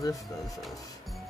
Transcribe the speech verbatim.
distances